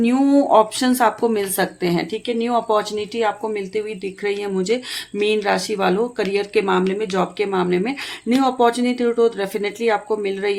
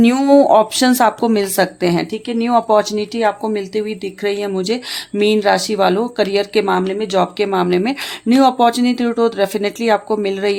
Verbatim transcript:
New options आपको मिल सकते हैं, ठीक है। न्यू अपॉर्चुनिटी आपको मिलती हुई दिख रही है मुझे मीन राशि वालों। करियर के मामले में, जॉब के मामले में न्यू अपॉर्चुनिटी तो डेफिनेटली आपको मिल रही है।